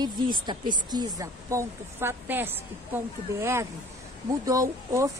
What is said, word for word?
Revista pesquisa ponto fapesp ponto br mudou o